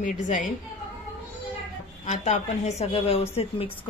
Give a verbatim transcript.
मी design आता आपण हे सगळं व्यवस्थित मिक्स